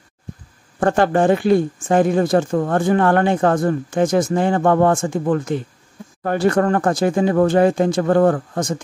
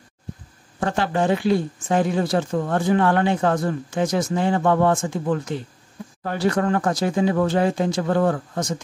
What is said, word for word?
Pratap directly सायरीला विचारतो. अर्जुन आला नाही का अजून? त्याच्याच नाही ना बाबा असं ती बोलते. काळजी करू नका, चैतन्य भाऊजी आहेत त्यांच्या बरोबर असं